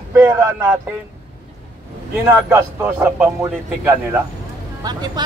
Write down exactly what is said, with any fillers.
Pera natin ginagastos sa pamulitika nila.